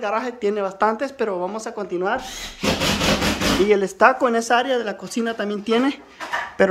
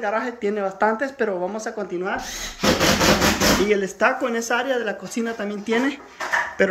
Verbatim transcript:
El garaje tiene bastantes, pero vamos a continuar. Y el estaco en esa área de la cocina también tiene. Pero